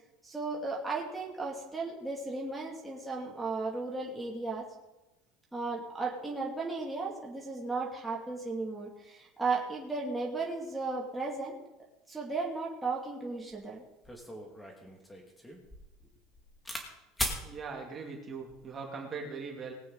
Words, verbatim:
So uh, I think uh, still this remains in some uh, rural areas. Uh, or in urban areas this is not happens anymore. Uh, if their neighbor is uh, present, so they are not talking to each other. Pistol racking take two. Yeah, I agree with you. You have compared very well.